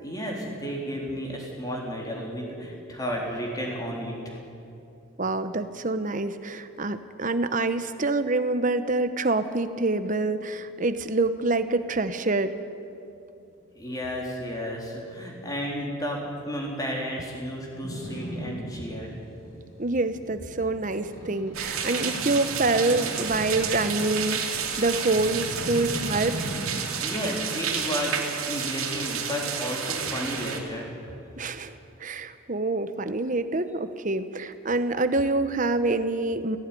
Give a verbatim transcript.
Yes, they gave me a small medal with third written on it. Wow, that's so nice. Uh, and I still remember the trophy table. It's looked like a treasure. Yes, yes. And the mm, parents used to sit and cheer. Yes, that's so nice thing. And if you fell while running, the whole school helped. Yes, it was humiliating but also funny later. Oh, funny later. Okay. And uh, do you have any